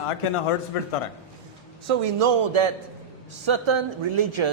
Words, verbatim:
ಆಕೆನ ಹೊರಡಿಸ್ಬಿಡ್ತಾರೆ. So we know that certain religions